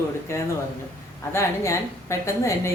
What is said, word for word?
കൊടുക്കുക എന്ന് പറഞ്ഞു. അതാണ് ഞാൻ പെട്ടെന്ന് തന്നെ